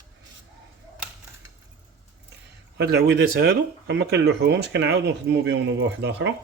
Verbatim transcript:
هاد العويدات هادو اما كنلوحوهمش كنعاودو نخدمو بهم نوبة وحدة اخرى.